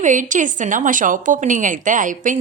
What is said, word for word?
Wait చేస్తున్నా. మా shop opening అయితే అయిపోయింది.